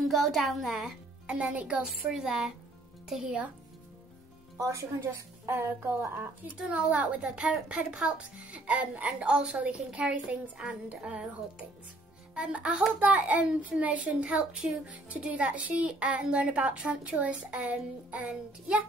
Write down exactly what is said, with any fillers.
and go down there, and then it goes through there to here. Or she can just uh, go like that. She's done all that with the pedipalps, um, and also they can carry things and uh, hold things. Um, I hope that information helped you to do that sheet and learn about tarantulas, um, and yeah.